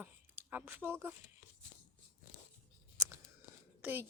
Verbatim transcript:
Abschwörge. Die